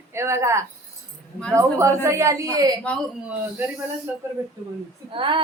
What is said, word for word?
हे बघा भाऊ भाऊसाई आलीये. गरीबालाच लवकर भेटतो म्हणून.